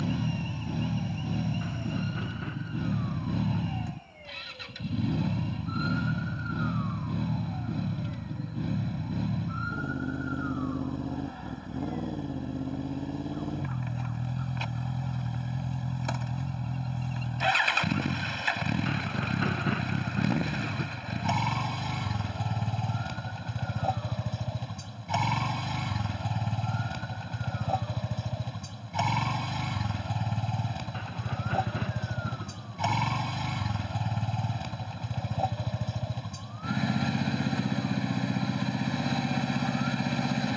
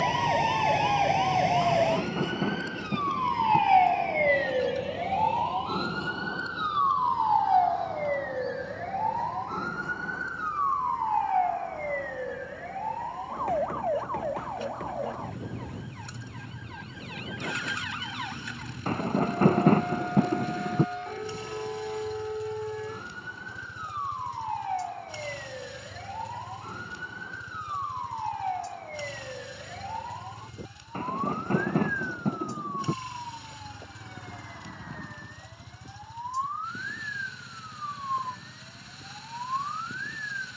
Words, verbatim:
(no speech)